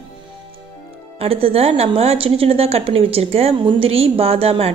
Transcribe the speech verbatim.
அடுத்ததாக நம்ம சின்ன சின்னதாக கட் பண்ணி வச்சுருக்க முந்திரி பாதாம் ஆட்